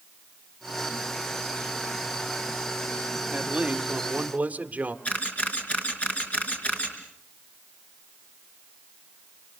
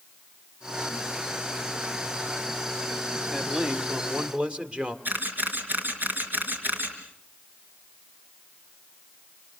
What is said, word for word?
At length on one blessed jaunt.